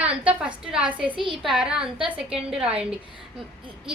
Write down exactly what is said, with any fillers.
అంతా ఫస్ట్ రాసేసి ఈ పారా అంతా సెకండ్ రాయండి.